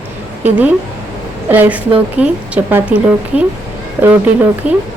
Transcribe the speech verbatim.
ఇది రైస్లోకి, చపాతీలోకి, రోటీలోకి